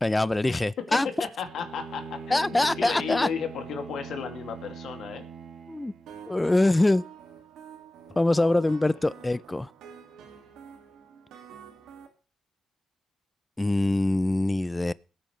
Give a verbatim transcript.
Venga, hombre, elige. Y yo dije, ¿por qué no puede ser la misma persona, eh? Vamos ahora de Umberto Eco. Mm, ni idea.